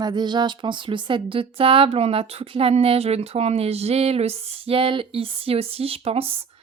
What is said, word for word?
On a déjà, je pense, le set de table, on a toute la neige, le toit enneigé, le ciel, ici aussi, je pense.